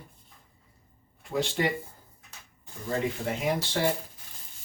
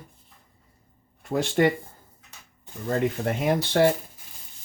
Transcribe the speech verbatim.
twist it. We're ready for the handset.